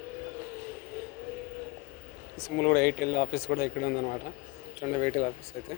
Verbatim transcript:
Symbol కూడా Airtel office కూడా ఇక్కడ ఉందన్నమాట. చూడండి ఎయిర్టెల్ ఆఫీస్ అయితే